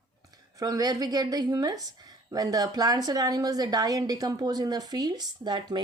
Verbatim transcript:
From where we get the humus? When the plants and animals, they die and decompose in the fields, that makes